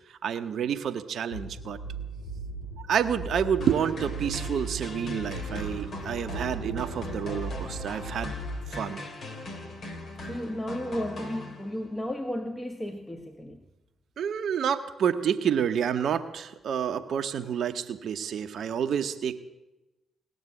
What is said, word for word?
I am ready for the challenge, but I would I would want a peaceful, serene life. I I have had enough of the roller coaster. I've had fun. So you, now you want to be you now you want to play safe basically. Mm, not particularly. I'm not uh, a person who likes to play safe. I always take